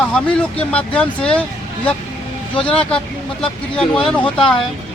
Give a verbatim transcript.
हम ही लोग के माध्यम से यह योजना का मतलब क्रियान्वयन होता है।